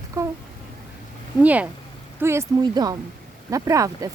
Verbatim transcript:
Nie, tu jest mój dom. Naprawdę.